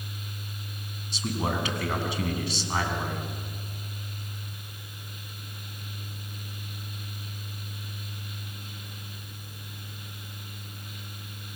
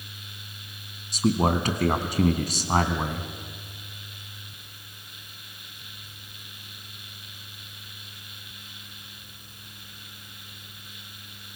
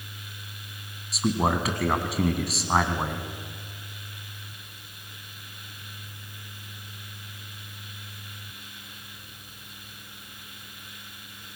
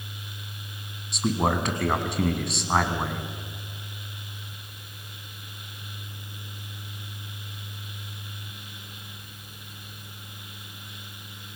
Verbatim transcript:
Sweetwater took the opportunity to slide away.